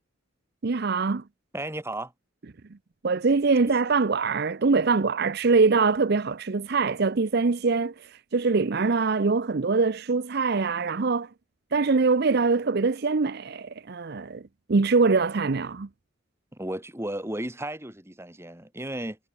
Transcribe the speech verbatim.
你好，哎，你好。我最近在饭馆儿，东北饭馆儿吃了一道特别好吃的菜，叫地三鲜，就是里面儿呢有很多的蔬菜呀，然后但是呢又味道又特别的鲜美。呃，你吃过这道菜没有？我觉我我一猜就是地三鲜，因为